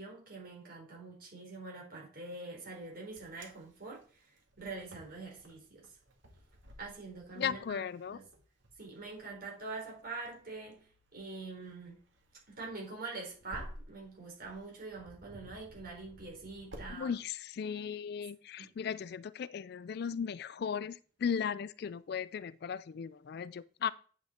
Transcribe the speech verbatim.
que me encanta muchísimo la parte de salir de mi zona de confort, realizando ejercicios, haciendo De acuerdo. caminatas. Sí, me encanta toda esa parte. Y mm, también como el spa, me gusta mucho, digamos, cuando uno hay que una Uy, limpiecita. sí. Mira, yo siento que ese es de los mejores planes que uno puede tener para sí mismo, ¿sabes? Yo amo.